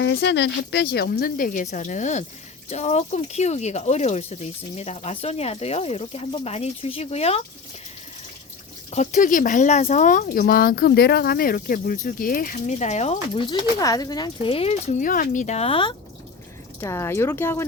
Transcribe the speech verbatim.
에서는 햇볕이 없는 댁에서는 조금 키우기가 어려울 수도 있습니다. 왓소니아도요, 이렇게 한번 많이 주시고요. 겉흙이 말라서 요만큼 내려가면 이렇게 물주기 합니다요. 물주기가 아주 그냥 제일 중요합니다. 자, 요렇게 하고